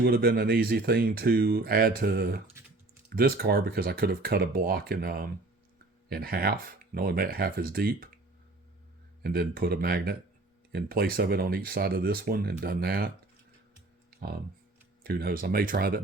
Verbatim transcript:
would have been an easy thing to add to this car because I could have cut a block in um in half and only made it half as deep, and then put a magnet in place of it on each side of this one and done that. Um, who knows? I may try that.